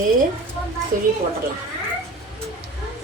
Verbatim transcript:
துழி போட்டுடலாம்.